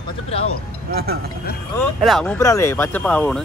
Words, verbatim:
അല്ല മൂപ്പരല്ലേ പച്ചപ്പാവാണ്.